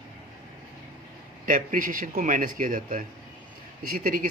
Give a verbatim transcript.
Depreciation को minus किया जाता है। इसी तरीके